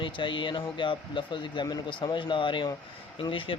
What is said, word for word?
चाहिए। ये ना हो कि आप लफ्ज़ एग्जामिनर को समझ ना आ रहे हों। इंग्लिश के